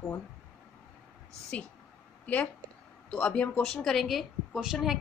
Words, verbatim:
कोण सी। क्लियर? तो अभी हम क्वेश्चन करेंगे। क्वेश्चन है